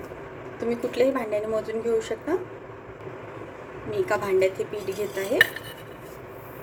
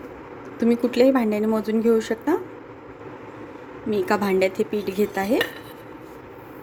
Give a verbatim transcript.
तुम्ही कुठल्याही भांड्याने मोजून घेऊ शकता. मी एका भांड्यात हे पीठ घेत आहे.